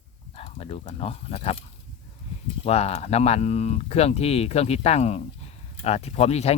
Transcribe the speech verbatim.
มาดูกันเนาะนะครับว่าน้ำมันเครื่องที่เครื่องที่ตั้งที่พร้อมที่ใช้